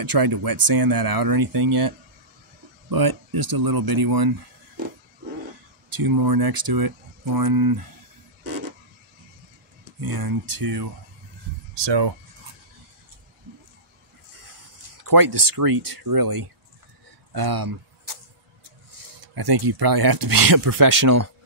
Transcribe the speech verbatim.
I haven't tried to wet sand that out or anything yet, but just a little bitty one. Two more next to it. One and two. So quite discreet, really. Um, I think you'd probably have to be a professional